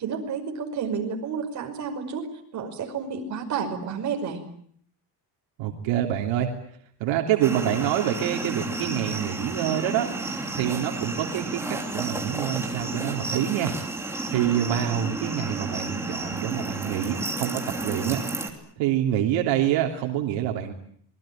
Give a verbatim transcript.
Thì lúc đấy thì cơ thể mình nó cũng được giãn ra một chút, nó cũng sẽ không bị quá tải và quá mệt này. OK bạn ơi. Thật ra cái việc mà bạn nói về cái cái việc cái ngày nghỉ ngơi đó đó, thì nó cũng có cái cái cách để mà nghỉ ngơi sao cho nó hợp lý nha. Thì vào cái ngày mà bạn chọn để mà bạn nghỉ, không có tập luyện á, thì nghỉ ở đây á, không có nghĩa là bạn